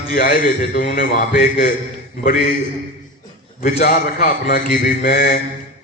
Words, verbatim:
जी आए हुए थे तो उन्होंने वहाँ पे एक बड़ी विचार रखा अपना कि भी मैं